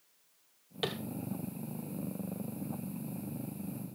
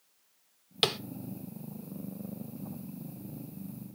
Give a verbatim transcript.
(no speech)